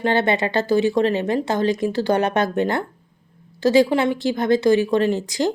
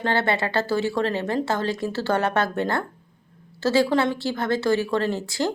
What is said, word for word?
আপনারা ব্যাটারটা তৈরি করে নেবেন, তাহলে কিন্তু দলা পাকবে না। তো দেখুন আমি কিভাবে তৈরি করে নিচ্ছি।